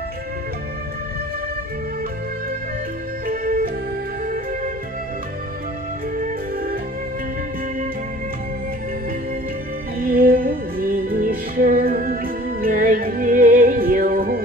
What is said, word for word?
夜一深，月有